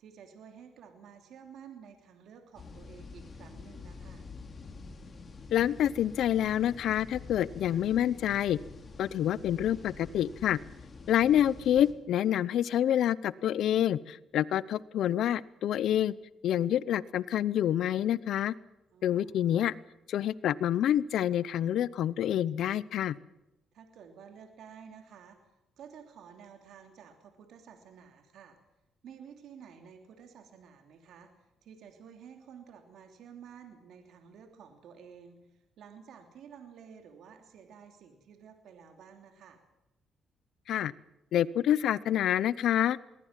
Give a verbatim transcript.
ที่จะช่วยให้กลับมาเชื่อมั่นในทางเลือกของตัวเองอีกครั้งหนึ่งนะคะ หลังตัดสินใจแล้วนะคะถ้าเกิดยังไม่มั่นใจก็ถือว่าเป็นเรื่องปกติค่ะหลายแนวคิดแนะนำให้ใช้เวลากับตัวเองแล้วก็ทบทวนว่าตัวเองยังยึดหลักสำคัญอยู่ไหมนะคะซึ่งวิธีเนี้ยช่วยให้กลับมามั่นใจในทางเลือกของตัวเองได้ค่ะ ถ้าเกิดว่าเลือกได้นะคะก็จะขอแนวทางจากพระพุทธศาสนาค่ะมีวิธีไหนในพุทธศาสนาไหมคะที่จะช่วยให้คนกลับมาเชื่อมั่นในทางเลือกของตัวเองหลังจากที่ลังเลหรือว่าเสียดายสิ่งที่เลือกไปแล้วบ้างนะคะค่ะในพุทธศาสนานะคะ